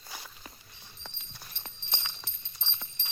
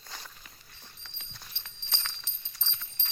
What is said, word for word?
(no speech)